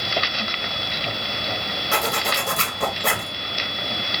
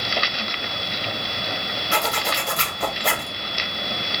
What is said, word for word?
(no speech)